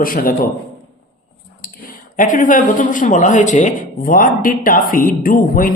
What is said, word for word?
প্রশ্ন দেখো activity five প্রথম প্রশ্ন বলা হয়েছে what did toffee do when